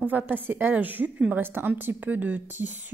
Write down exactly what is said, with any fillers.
On va passer à la jupe. Il me reste un petit peu de tissu